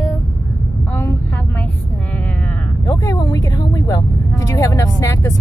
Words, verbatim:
Um, have my snack. Okay, when we get home we will. No. Did you have enough snack this